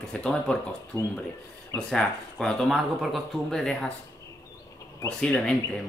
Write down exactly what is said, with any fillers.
que se tome por costumbre. O sea, cuando tomas algo por costumbre dejas, posiblemente,